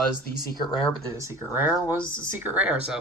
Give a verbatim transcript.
was the secret rare, but the secret rare was the secret rare, so